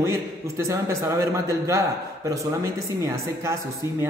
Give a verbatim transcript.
Usted se va a empezar a ver más delgada, pero solamente si me hace caso, si me